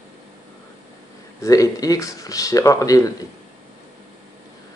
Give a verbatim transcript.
زائد إكس في الاشتقاق ديال إي.